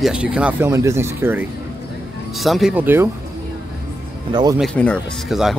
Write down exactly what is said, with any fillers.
Yes, you cannot film in Disney security. Some people do, and it always makes me nervous because I